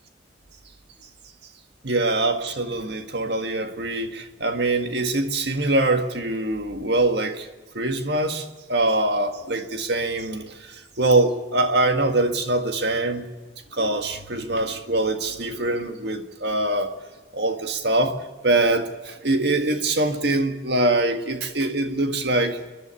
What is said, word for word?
Yeah, absolutely, totally agree. I mean, is it similar to, well, like Christmas? Uh, like the same? Well, I, I know that it's not the same because Christmas, well, it's different with uh, all the stuff, but it, it, it's something like it, it, it looks like.